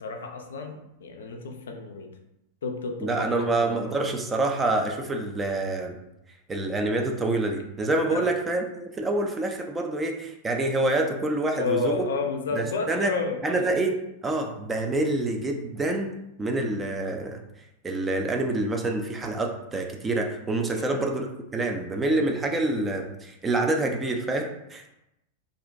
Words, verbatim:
الصراحة أصلا يعني أنا توب فان لونيتا. توب توب توب لا انا فان. ما ما اقدرش الصراحه اشوف ال الانميات الطويله دي زي ما بقول لك فاهم في الاول في الاخر برضو ايه يعني هواياته كل واحد اه وذوقه. اه بالظبط، بس انا فترة. انا بقى ايه اه بمل جدا من ال ال- الانمي اللي مثلا فيه حلقات كتيره والمسلسلات برضو نفس الكلام بمل من الحاجه اللي اللي عددها كبير فاهم.